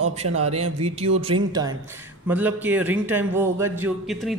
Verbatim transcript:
option आ रहे हैं video ring time, मतलब कि रिंग टाइम वो होगा जो कितनी